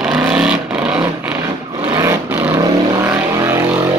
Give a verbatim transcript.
(no speech)